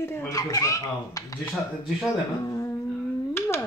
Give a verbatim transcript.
जिशाद है ना?